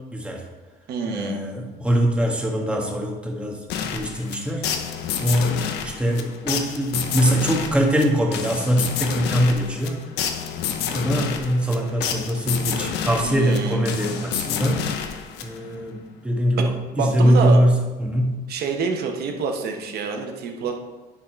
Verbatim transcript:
güzel. Hmm. Ee, Hollywood versiyonundan sonra Hollywood'da biraz değiştirmişler. O işte o mesela çok kaliteli bir komedi. Aslında tek mekanda geçiyor. Ama Salaklar Sofrası tavsiye ederim komedi açısından. Ee, dediğim gibi baktım da şeydeymiş o T V Plus'taymış ya. Ben de T V Plus